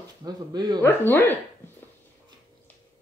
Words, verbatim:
That's a bill. What's rent?